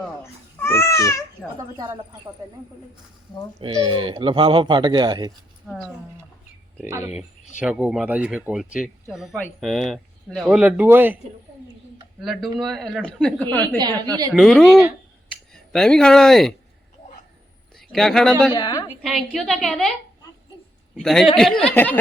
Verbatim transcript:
okay ਉਹਦਾ ਵਿਚਾਰਾ ਲਫਾਫਾ ਪਹਿਲਾਂ ਹੀ ਖੋਲੇ ਇਹ ਲਫਾਫਾ ਫਟ ਗਿਆ ਇਹ ਹਾਂ ਤੇ ਛਕੋ ਮਾਤਾ ਜੀ ਫੇ ਕੁਲਚੇ ਚਲੋ ਭਾਈ ਹੈ ਉਹ ਲੱਡੂ ਓਏ ਲੱਡੂ ਨੂੰ ਲੱਡੂ ਨੇ ਖਾਣੇ ਨੂਰੂ ਤੈਂ ਵੀ ਖਾਣਾ ਏ ਕੀ ਖਾਣਾ ਤਾ ਥੈਂਕ ਯੂ ਤਾਂ ਕਹਿ ਦੇ ਥੈਂਕ ਯੂ